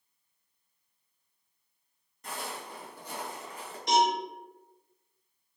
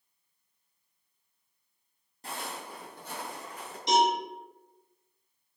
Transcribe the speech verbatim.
(no speech)